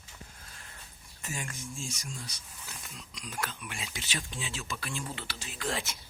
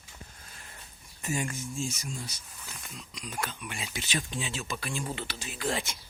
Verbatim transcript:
Так, здесь у нас... Блять, перчатки не одел, пока не буду отодвигать.